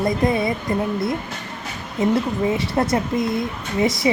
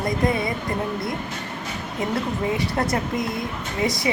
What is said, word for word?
అయితే తినండి, ఎందుకు వేస్ట్గా చెప్పి వేస్ట్